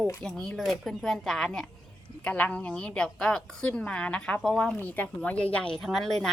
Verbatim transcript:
ปลูกอย่างนี้เลยเพื่อนๆจ๋าเนี่ยกำลังอย่างนี้เดี๋ยวก็ขึ้นมานะคะเพราะว่ามีแต่หัวใหญ่ๆทั้งนั้นเลยนะ